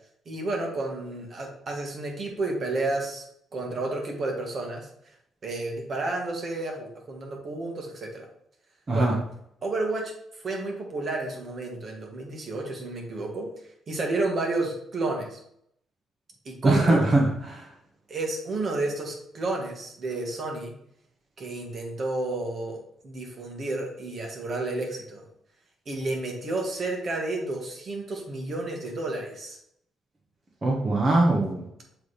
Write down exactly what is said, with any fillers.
Y bueno, con, ha- haces un equipo y peleas contra otro equipo de personas, eh, disparándose, ju- juntando puntos, etcétera. Bueno, Ajá. Overwatch fue muy popular en su momento, en dos mil dieciocho, si no me equivoco, y salieron varios clones. Y Counter es uno de estos clones de Sony que intentó difundir y asegurarle el éxito. Y le metió cerca de doscientos millones de dólares. Oh, wow.